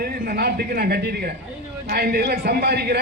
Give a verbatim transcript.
இந்த நாட்டுக்கு நான் கட்டியிருக்கிறேன். நான் இந்த இதில் சம்பாதிக்கிறேன்.